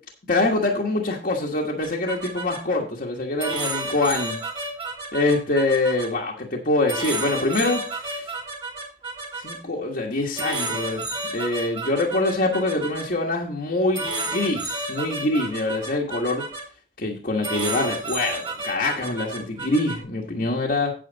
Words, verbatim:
te vas a encontrar con muchas cosas. O sea, te pensé que era el tipo más corto, o sea, pensé que era como cinco años. Este, wow, ¿qué te puedo decir? Bueno, primero, cinco, o sea, diez años, eh, yo recuerdo esa época que tú mencionas muy gris, muy gris, de verdad, ese es el color que, con el que yo la recuerdo. Caracas, me la sentí gris, mi opinión era